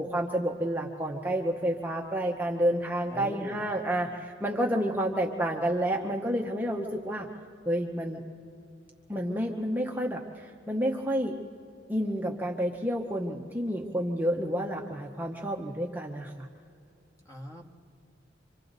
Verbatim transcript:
ความสะดวกเป็นหลักก่อนใกล้รถไฟฟ้าใกล้การเดินทางใกล้ห้างอ่ะมันก็จะมีความแตกต่างกันและมันก็เลยทำให้เรารู้สึกว่าเฮ้ยมันมันไม่มันไม่ค่อยแบบมันไม่ค่อยอินกับการไปเที่ยวคนที่มีคนเยอะหรือว่าหลากหลายความชอบอยู่ด้วยกันนะคะ